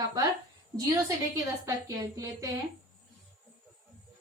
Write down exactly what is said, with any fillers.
यहाँ पर जीरो से लेके दस तक के लेते हैं।